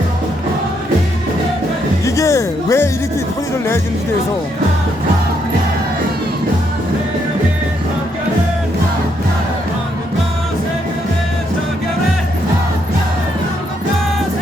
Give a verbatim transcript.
이게 왜 이렇게 소리를 내는지 대해서